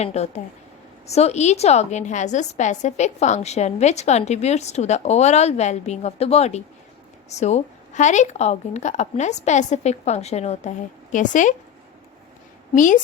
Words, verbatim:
होता है. So each organ has a specific function which contributes to the overall well-being of the body. So हर एक organ का अपना specific function होता है. कैसे? Means